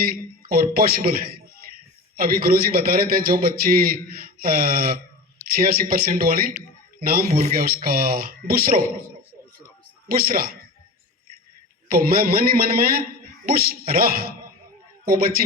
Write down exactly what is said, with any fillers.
और पॉसिबल है। अभी गुरुजी बता रहे थे जो बच्ची छियासी परसेंट वाली, नाम भूल गया उसका, बुसरो बुसरा, तो मैं मन ही मन में बुसरा, वो बच्ची